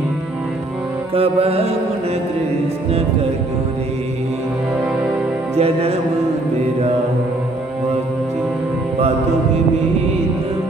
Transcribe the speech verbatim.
कबहु न तृष्ण कछु रे जन्म तेरा भक्ति बातु विविध